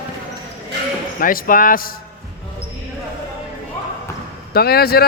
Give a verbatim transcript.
Nice pass. Tangina si